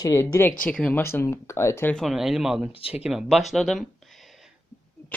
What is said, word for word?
İçeriye direkt çekime başladım. Telefonu elime aldım. Çekime başladım.